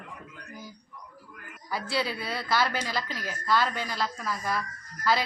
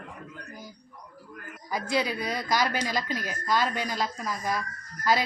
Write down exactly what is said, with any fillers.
ಅಜ್ಜಿಯರಿಗೆ car ಬೇನೆ ಲಕ್ಕಣಿಗೆ car ಬೇನೆ ಲಕ್ಕಣಾಗ ಅರೆ